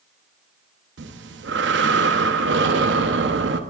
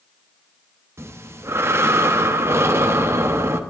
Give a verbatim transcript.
(no speech)